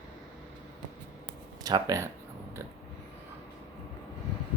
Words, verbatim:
ชัดไหมฮะ